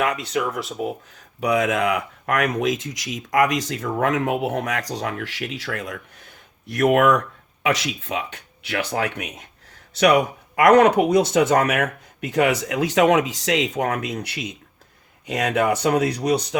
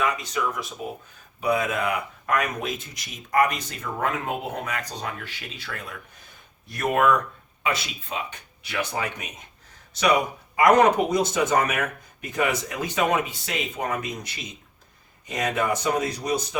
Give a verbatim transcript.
not be serviceable, but uh, I'm way too cheap. Obviously, if you're running mobile home axles on your shitty trailer, you're a cheap fuck, just like me. So I want to put wheel studs on there because at least I want to be safe while I'm being cheap. And uh, some of these wheel studs